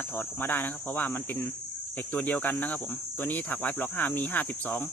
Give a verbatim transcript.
ถอดออกมาได้นะครับเพราะว่ามันเป็นเหล็กตัวเดียวกันนะครับผมตัวนี้ถักไว้บล็อกห้ามีห้าสิบสอง